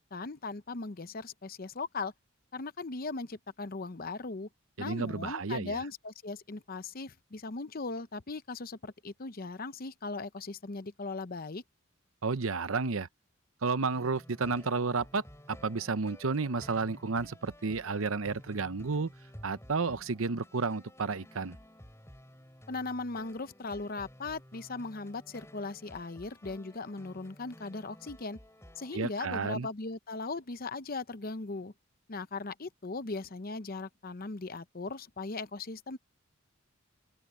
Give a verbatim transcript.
ikan tanpa menggeser spesies lokal, karena kan dia menciptakan ruang baru. Jadi nggak Namun, berbahaya ya? kadang spesies invasif bisa muncul, tapi kasus seperti itu jarang sih kalau ekosistemnya dikelola baik. Oh jarang ya? Kalau mangrove ditanam terlalu rapat, apa bisa muncul nih masalah lingkungan seperti aliran air terganggu atau oksigen berkurang untuk para ikan? Penanaman mangrove terlalu rapat bisa menghambat sirkulasi air dan juga menurunkan kadar oksigen, Iya sehingga kan? beberapa biota laut bisa aja terganggu. Nah, karena itu biasanya jarak tanam diatur supaya ekosistem